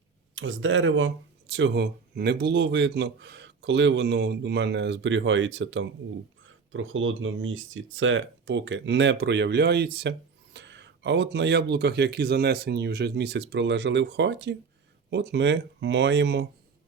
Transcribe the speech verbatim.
з дерева. Цього не було видно. Коли воно у мене зберігається там у прохолодному місці, це поки не проявляється. А от на яблуках, які занесені вже місяць пролежали в хаті, от ми маємо